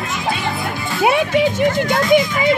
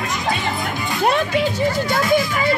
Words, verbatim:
Get up there, Gigi. Don't be afraid.